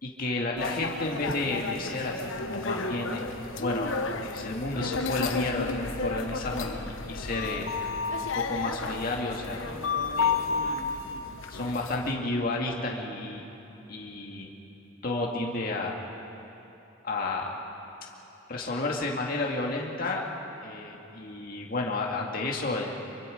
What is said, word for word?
Y que la, la gente en vez de, de ser así como más bien, eh, bueno, eh, el mundo se fue a la mierda, tenemos que organizarnos y ser eh, un poco más solidarios, eh, son bastante individualistas y, y todo tiende a, a resolverse de manera violenta eh, y bueno, ante eso... Eh,